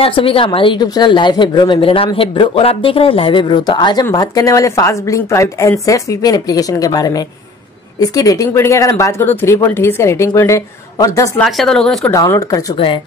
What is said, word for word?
आप सभी का हमारे YouTube चैनल लाइव है ब्रो में मेरा नाम है ब्रो और आप देख रहे हैं लाइव है ब्रो। तो आज हम बात करने वाले fast blink private and safe VPN application के बारे में। इसकी रेटिंग पॉइंट की अगर हम बात करें तो थ्री पॉइंट थ्री इसका रेटिंग पॉइंट है और दस लाख से ज्यादा लोगों ने इसको डाउनलोड कर चुके हैं।